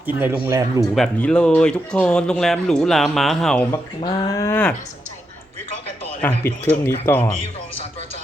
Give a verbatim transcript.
กินในโรงแรมหรูแบบนี้เลยทุกคนโรงแรมหรูหราหมาเห่ามากๆอ่ะปิดเครื่องนี้ก่อน